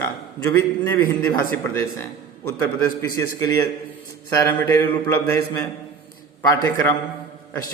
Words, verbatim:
जो भी जितने भी हिंदी भाषी प्रदेश हैं, उत्तर प्रदेश पीसीएस के लिए सारा मटेरियल उपलब्ध है। इसमें पाठ्यक्रम